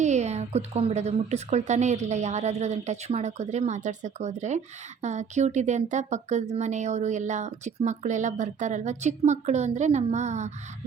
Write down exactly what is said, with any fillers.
ಕುತ್ಕೊಂಡ್ಬಿಡೋದು, ಮುಟ್ಟಿಸ್ಕೊಳ್ತಾನೆ ಇರಲಿಲ್ಲ. ಯಾರಾದರೂ ಅದನ್ನು ಟಚ್ ಮಾಡೋಕ್ಕೋದ್ರೆ ಮಾತಾಡ್ಸೋಕ್ಕೆ ಹೋದರೆ ಕ್ಯೂಟ್ ಇದೆ ಅಂತ ಪಕ್ಕದ ಮನೆಯವರು ಎಲ್ಲ ಚಿಕ್ಕ ಮಕ್ಕಳೆಲ್ಲ ಬರ್ತಾರಲ್ವ. ಚಿಕ್ಕ ಮಕ್ಕಳು ಅಂದರೆ ನಮ್ಮ